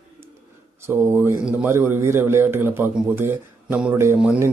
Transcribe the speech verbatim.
so இந்த மாதிரி ஒரு வீர விளையாட்டுகளை பார்க்கும்போது நம்மளுடைய மண்ணின்